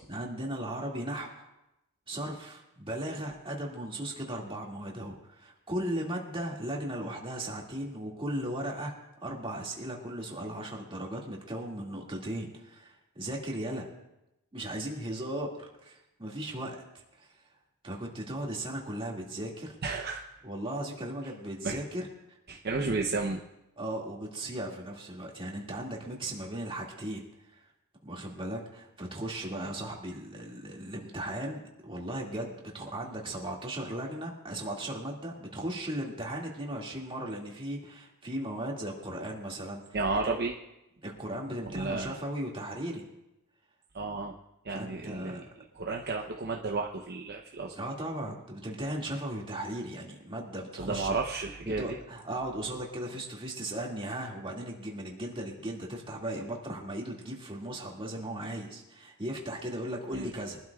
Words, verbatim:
عندنا العربي نحو صرف بلاغة أدب ونصوص، كده أربع مواد أهو. كل مادة لجنة لوحدها ساعتين، وكل ورقة أربع أسئلة، كل سؤال عشر درجات متكون من نقطتين. ذاكر يلا، مش عايزين هزار، مفيش وقت. فكنت تقعد السنة كلها بتذاكر، والله العظيم كلمة كانت بتذاكر كانوا مش بيسموا. اه وبتصيع في نفس الوقت، يعني انت عندك ميكس ما بين الحاجتين، واخد بالك؟ فتخش بقى يا صاحبي ال ال الامتحان، والله بجد بتخ... عندك سبعتاشر لجنة، سبعتاشر مادة، بتخش الامتحان اتنين وعشرين مرة، لأن في في مواد زي القرآن مثلا. يا عربي القرآن بتمتحنه ولا شفوي وتحريري. اه يعني ال- فانت ال- القرآن كان عندكم مادة لوحده في ال- في اه الأزهر؟ طبعا انت بتمتحن شفوي وتحريري، يعني مادة ده ما بتخش اعرفش الحكاية بتقعد، دي. اقعد قصادك كده فيس تو فيس تسألني ها، وبعدين الج- من الجلدة للجلدة تفتح بقى، إيه، مطرح ما ايده تجيب في المصحف بقى زي ما هو عايز، يفتح كده يقول لك قول لي كذا.